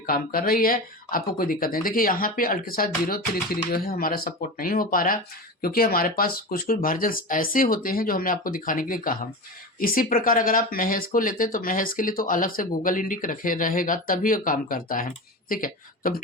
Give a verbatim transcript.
काम कर रही है, आपको कोई दिक्कत नहीं। देखिए यहाँ पे अल्ट के साथ जीरो थ्री थ्री जो है हमारा सपोर्ट नहीं हो पा रहा, क्योंकि हमारे पास कुछ कुछ वर्जन्स ऐसे होते हैं जो हमने आपको दिखाने के लिए कहा। इसी प्रकार अगर आप महेश को लेते तो महेश के लिए तो अलग से गूगल इंडिक रखे रहेगा, तभी ये काम करता है, ठीक है। तो